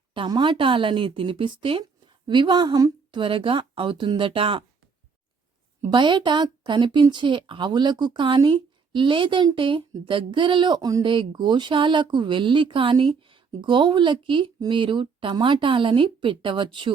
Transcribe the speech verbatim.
టమాటాలని తినిపిస్తే వివాహం త్వరగా అవుతుందట. బయట కనిపించే ఆవులకు కానీ లేదంటే దగ్గరలో ఉండే గోశాలకు వెళ్ళి కానీ గోవులకి మీరు టమాటాలని పెట్టవచ్చు.